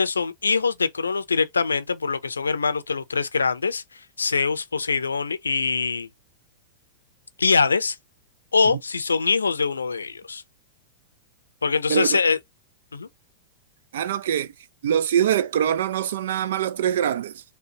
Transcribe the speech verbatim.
son hijos de Cronos directamente, por lo que son hermanos de los tres grandes, Zeus, Poseidón y, y Hades, o uh-huh. si son hijos de uno de ellos. Porque entonces... Pero, eh, uh-huh. Ah, no, que los hijos de Cronos no son nada más los tres grandes.